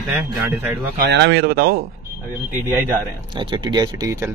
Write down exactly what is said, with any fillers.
जहाँ डिसाइड हुआ कहाँ जाना है ये तो बताओ। अभी हम टी डी आई जा रहे हैं। अच्छा टी डी आई सिटी चल